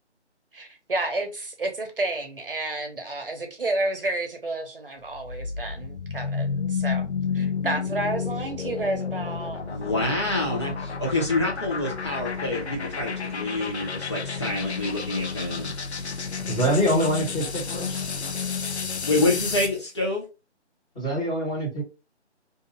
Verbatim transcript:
Yeah, it's it's a thing, and, uh, as a kid, I was very ticklish, and I've always been Kevin, so that's what I was lying to you guys about. Wow, ni okay, so you're not pulling those power play of people trying to tickle you, you're just, like, silently looking at them. Is that the only one who picked ticklish? Wait, what did you say, Stove? Was I the only one who picked